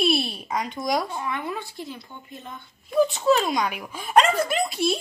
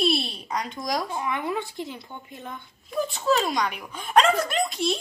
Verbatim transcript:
And who else? Oh, I wanted to get him popular. He got Squirtle Mario. Another Grookey.